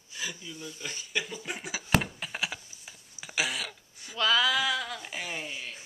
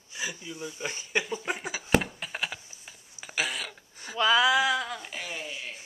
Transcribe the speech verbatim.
You look like him. Wow. Hey.